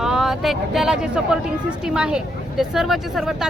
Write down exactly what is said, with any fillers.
ते त्याला जे सपोर्टिंग सिस्टीम आहे ते सर्वचे सर्व